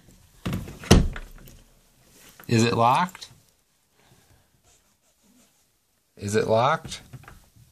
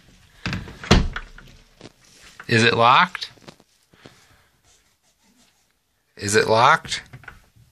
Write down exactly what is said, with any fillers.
Is it locked? Is it locked?